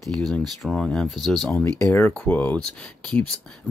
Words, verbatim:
using strong emphasis on the air quotes, keeps